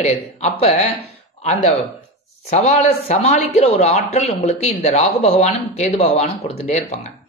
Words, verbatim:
கிடையாது. அப்ப அந்த சவாலை சமாளிக்கிற ஒரு ஆற்றல் உங்களுக்கு இந்த ராகு பகவானும் கேது பகவானும் கொடுத்துட்டே இருப்பாங்க.